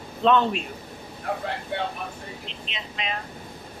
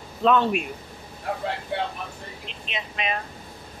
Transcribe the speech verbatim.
Longview. All right, ma'am. Yes, ma'am.